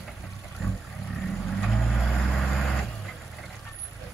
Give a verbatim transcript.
(no speech)